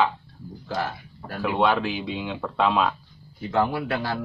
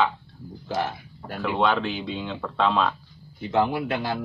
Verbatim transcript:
Buka. Dan keluar di bimbingan pertama. Dibangun dengan